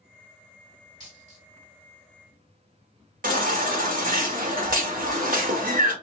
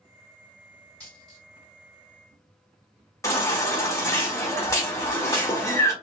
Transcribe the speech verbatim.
(no speech)